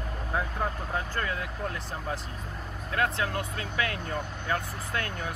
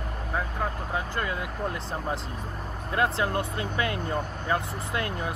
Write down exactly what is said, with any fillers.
dal tratto tra Gioia del Colle e San Basilio. Grazie al nostro impegno e al sostegno